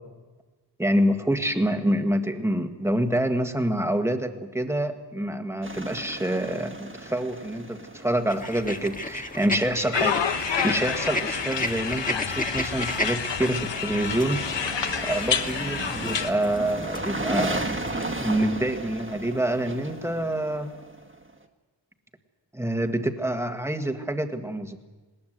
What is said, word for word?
يعني ما فيهوش ما ما ما ت م لو أنت قاعد مثلًا مع أولادك وكده ما ما تبقاش متخوّف إن أنت تتفرّج على حاجة زي كده، يعني مش هيحصل حاجة، مش هيحصل إسفاف زي ما أنت بتشوف مثلًا في حاجات كتيرة في التلفزيون. آآ برضه دي بيبقى بيبقى متضايق منها ليه بقى؟ لإن أنت آآ بتبقى عايز الحاجة تبقى مضبوطة.